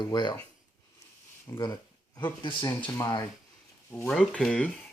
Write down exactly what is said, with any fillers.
well. I'm going to hook this into my Roku